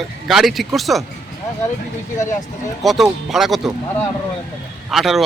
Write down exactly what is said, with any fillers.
গাড়ি ঠিক করছো? হ্যাঁ গাড়ি ঠিক হইছে, গাড়ি আসতেছে। কত ভাড়া? কত ভাড়া? আঠারো হাজার টাকা। আঠারো